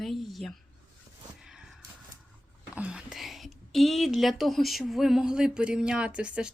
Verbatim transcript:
є. От. І для того, щоб ви могли порівняти все ж